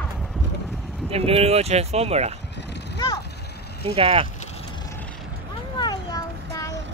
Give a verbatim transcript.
你有冇個 transformer 啊？No。點解啊？